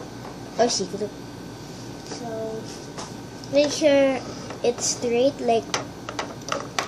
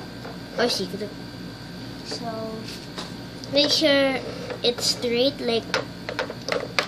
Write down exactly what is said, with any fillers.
or secret. So make sure it's straight, like